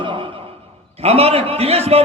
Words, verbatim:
हमारे देश